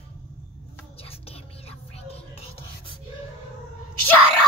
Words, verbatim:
Just give me the freaking tickets. Shut up!